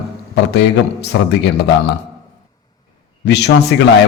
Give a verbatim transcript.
പ്രത്യേകം ശ്രദ്ധിക്കേണ്ടതാണ്. വിശ്വാസികളായ